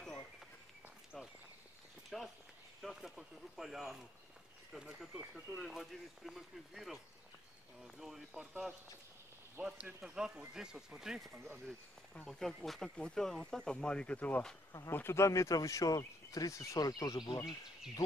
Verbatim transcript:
Так, так. Сейчас, сейчас я покажу поляну, с которой в один из прямых эфиров э, вел репортаж. двадцать лет назад, вот здесь, вот смотри, Андрей, вот, как, вот, так, вот, вот эта маленькая трава, ага. Вот туда метров еще тридцать-сорок тоже было. Угу.